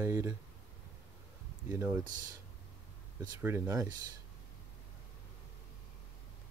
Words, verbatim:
You know, it's it's pretty nice.